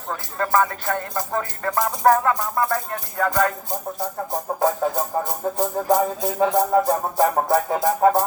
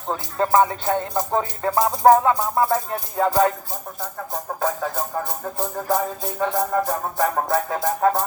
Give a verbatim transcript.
করিবে মালিক সাহেব করিবে মাহমুদ মাওলা মামা ব্যাঙে দিয়া যায় কত টাকা কত পয়সা যখন রোদে চলে যায় দিনের বেলা যেমন তেমন রাখতে দেখা